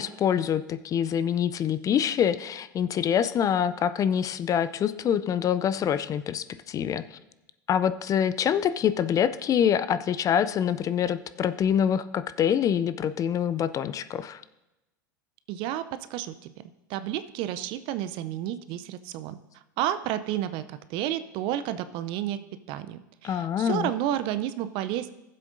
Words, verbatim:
используют такие заменители пищи. Интересно, как они себя чувствуют на долгосрочной перспективе. А вот э, чем такие таблетки отличаются, например, от протеиновых коктейлей или протеиновых батончиков? Я подскажу тебе. Таблетки рассчитаны заменить весь рацион, а протеиновые коктейли только дополнение к питанию. Все А, равно организму полезно